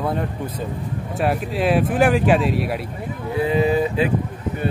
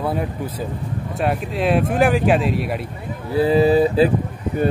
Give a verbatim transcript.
One eight to seven. अच्छा, कितने fuel average क्या दे रही है गाड़ी? ये एक